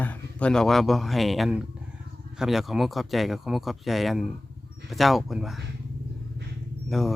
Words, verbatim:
เพิ่นบอกว่าบ่ให้อันข้าพเจ้าขอมุขขอบใจกับขอมุขขอบใจอันพระเจ้าเพิ่นว่าโด